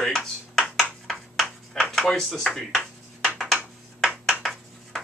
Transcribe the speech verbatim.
at twice the speed.